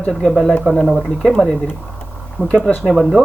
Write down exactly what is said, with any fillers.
ಜೊತೆಗೆ bell icon ಅನ್ನು ಒತ್ತಲಿಕ್ಕೆ ಮರೆಯದಿರಿ. ಮುಖ್ಯ ಪ್ರಶ್ನೆ ಬಂದು